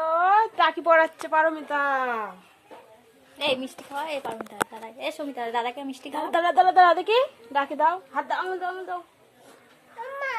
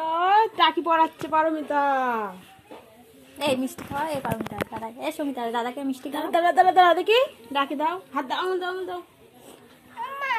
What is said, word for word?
টাকি পড়াচ্ছে পারমিতা। এই মিষ্টি খাওয়া এই পারমিতা দাদাকে। এই সমিতা দাদাকে মিষ্টি খাওয়া। দাদা দাদা দাদা দেখি ডাকি দাও, হাত দাও দাও দাও।